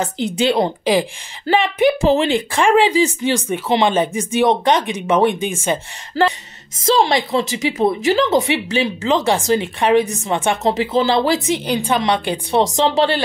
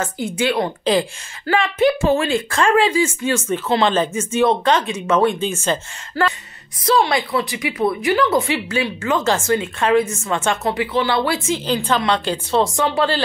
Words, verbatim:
as e dey on air. Now people when they carry this news, they come out like this. The oga gidigba wey dey inside. Now, so my country people, you no go fit blame bloggers when they carry this matter come, because na wetin enter market for somebody like